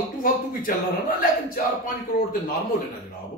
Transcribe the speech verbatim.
फालतू फालतू भी चलना रहा, लेकिन चार पांच करोड़ तो नॉर्मल है ना जनाब।